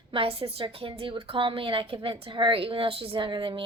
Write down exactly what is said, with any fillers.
My sister Kinsey would call me and I could vent to her, even though she's younger than me.